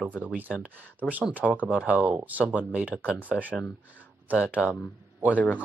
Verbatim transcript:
over the weekend. There was some talk about how someone made a confession that, um, or they were